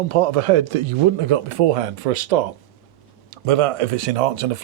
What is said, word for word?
One part of a head that you wouldn't have got beforehand for a start, whether if it's enhancing the